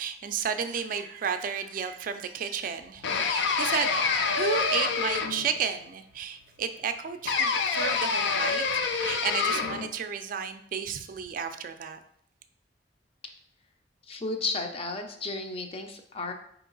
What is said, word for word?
And suddenly my brother yelled from the kitchen. He said, "Who ate my chicken?" It echoed through through the whole night, and I just wanted to resign peacefully after that. Food shutouts during meetings are